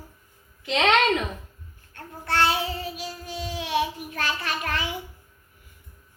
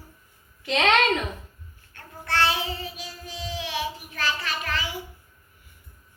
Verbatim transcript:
কেন?